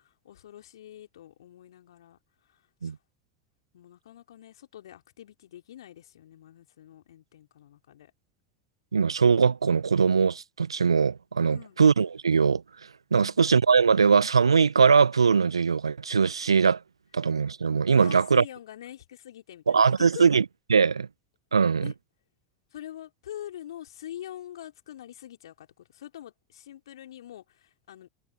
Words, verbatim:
恐ろしいと思いながら、うん、もうなかなかね外でアクティビティできないですよね、真夏の炎天下の中で。今、小学校の子供たちも、あの、うん、プールの授業、なんか少し前までは寒いからプールの授業が中止だったと思うんですけども、今逆だ。水温がね、低すぎてみたいな。暑すぎて、うん。それはプールの水温が熱くなりすぎちゃうかってこと？それともシンプルにもう、あの、